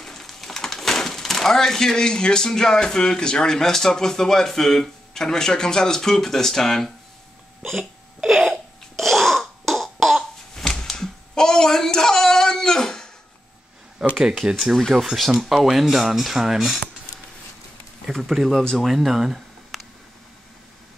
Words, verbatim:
Alright, kitty, here's some dry food, because you already messed up with the wet food. Trying to make sure it comes out as poop this time. Oh, and done! Okay, kids, here we go for some oh-and-on time. Everybody loves oh-and-on.